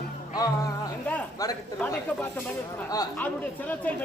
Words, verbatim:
வடக்கு பார்த்த மாதிரி அவருடைய சிரசை